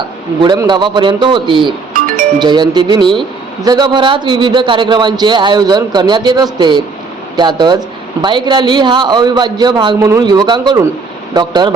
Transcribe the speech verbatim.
गुडेम गावापर्यंत होती। जयंती दिनी जगभरात विविध कार्यक्रमांचे आयोजन करण्यात येत असते। त्यातच बाईक रॅली हा अविभाज्य भाग म्हणून युवकांकडून डॉक्टर